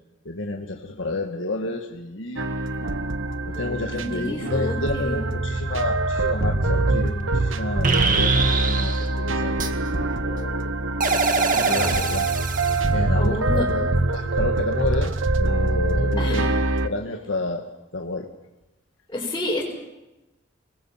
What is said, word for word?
que tiene muchas cosas para ver medievales y tiene mucha gente y tiene, tiene muchísima, muchísima marcha, muchísima, en algún claro que te mueres, pero el año está, está guay. Sí.